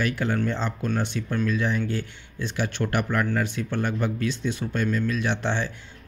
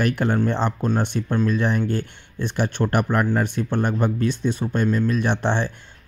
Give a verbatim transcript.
कई कलर में आपको नर्सरी पर मिल जाएंगे। इसका छोटा प्लांट नर्सरी पर लगभग बीस तीस रुपए में मिल जाता है।